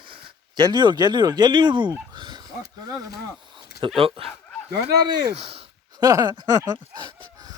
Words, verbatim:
Geliyor geliyor geliyor. Bak dönerim ha. Dönerim.